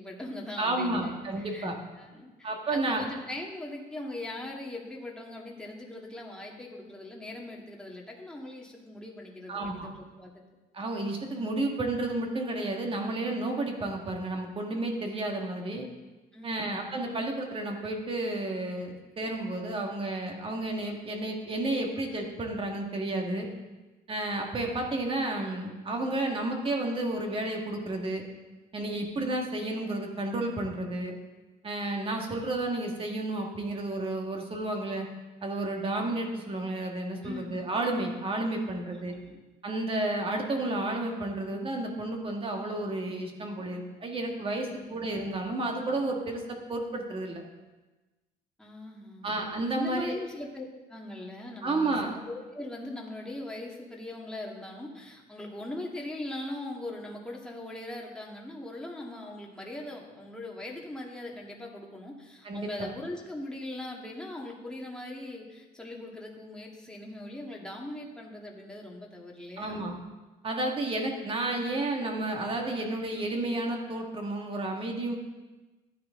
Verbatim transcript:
பட்டவங்க தான் ஆமா, அப்படின்னு. கண்டிப்பா. அ அப்ப அது நான் கொஞ்சம் டைம் ஒதுக்கி அவங்க யாரு, எப்படிப்பட்டவங்க அப்படின்னு தெரிஞ்சுக்கிறதுக்குலாம் வாய்ப்பே குடுக்குறதில்ல. நேரம் எடுத்துக்கிறது இல்ல. டக்குனு அவங்களே இஷ்டத்துக்கு முடிவு பண்ணிக்கிறது ஆமா. அடித்தொட்டு பார்த்துட்டு. அவங்க இஷ்டத்துக்கு முடிவு பண்றது மட்டும் கிடையாது. நம்மளையே நோகடிப்பாங்க பாருங்க. நமக்கு ஒண்ணுமே தெரியாத மாதிரி. அ ம்ஹ்ம். அப்ப அந்த பள்ளிக்கூடத்துல நான் போயிட்டு சேரும்போது, அவங்க அவங்க என்னைய என்னை என்னைய எப்படி ஜட்ஜ் பண்றாங்கன்னு தெரியாது. அ அப்ப பார்த்தீங்கன்னா, அவங்க நமக்கே வந்து ஒரு வேலைய குடுக்குறது. நீங்க இப்படிதான் செய்யணுங்கிறது கண்ட்ரோல் பண்றது. நான் சொல்றத நீங்க செய்யணும் அப்படிங்கிறது ஒரு ஒரு சொல்லுவாங்கல்ல, அது ஒரு டாமினேட்ன்னு சொல்லுவாங்கல்ல, அது என்ன சொல்றது? ம்ஹ்ம். ஆளுமை ஆளுமை பண்றது. ம்ஹ்ம். அந்த அடுத்தவங்கள ஆளுமை பண்றது வந்து அந்த பொண்ணுக்கு வந்து அவ்வளோ ஒரு இஷ்டம் போல இருக்கு. எனக்கு வயசு கூட இருந்தாலும், அது கூட ஒரு பெருசா பொருட்படுத்துறது இல்ல. ஆஹா. ஆ அந்த இந்த மாரி மாரியும் சில பேர் இருக்காங்கல்ல. நம்ம ஆமா. சக ஊழியர் வந்து நம்மளுடைய வயசு பெரியவங்களா இருந்தாலும், அவங்களுக்கு ஒண்ணுமே தெரியலனாலும், அவங்க ஒரு நம்ம கூட சக ஊழியரா இருக்காங்கன்னா, ஓரளவு நம்ம அவங்களுக்கு மரியாதை அவங்களுடைய வயதுக்கு மரியாதை கண்டிப்பா குடுக்கணும். அவங்கள அத கண்டிப்பா. புரிஞ்சுக்க முடியல அப்டின்னா, அவங்களுக்கு புரியிற மாரி சொல்லிக் குடுக்குறதுக்கு முயற்சி செய்யணுமே ஒழிய, அவங்கள டாமினேட் பண்றது அப்டின்றது ரொம்ப தவறு இல்லையா? ஆமா. அதாவது எனக்கு நான் ஏன் நம்ம அதாவது என்னுடைய எளிமையான தோற்றமும், ஒரு அமைதியும்